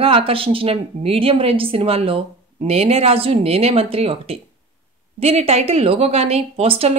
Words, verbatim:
ఆకర్షించిన medium range సినిమాల్లో నేనే రాజు నేనే మంత్రి ఒకటి. దీని టైటిల్ లోగో కానీ పోస్టర్లు